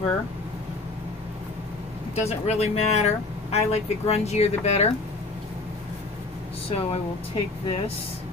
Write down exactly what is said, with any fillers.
It doesn't really matter. I like the grungier the better. So I will take this